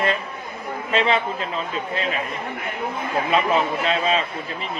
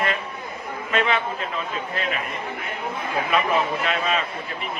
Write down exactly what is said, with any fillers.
ไม่ว่าคุณจะนอนดึกแค่ไหนผมรับรองคุณได้ว่าคุณจะไม่มี